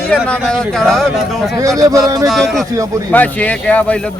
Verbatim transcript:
ਮੈਂ ਛੇ ਕਿਹਾ ਬਾਈ